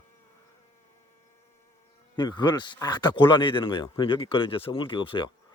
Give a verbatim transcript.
그걸 싹 다 골라내야 되는 거예요. 그럼 여기 거는 이제 써먹을 게 없어요.